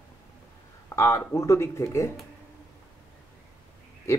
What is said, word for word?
আর উল্টো দিক থেকে